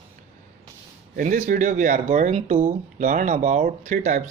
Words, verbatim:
In this video we are going to learn about three types